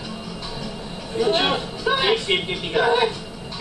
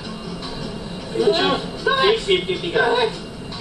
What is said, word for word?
eighty fifty ka.